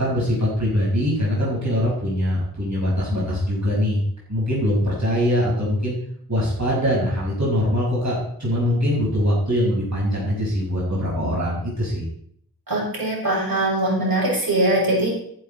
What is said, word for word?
bersifat pribadi karena kan mungkin orang punya punya batas-batas juga nih, mungkin belum percaya atau mungkin waspada. Nah, hal itu normal kok, Kak, cuman mungkin butuh waktu yang lebih panjang aja sih buat beberapa orang, itu sih. Oke, paham. Wah, menarik sih ya. Jadi